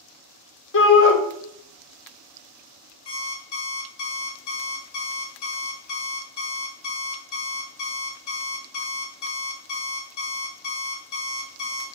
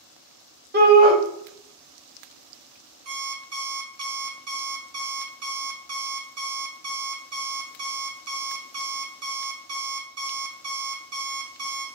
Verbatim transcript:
(no speech)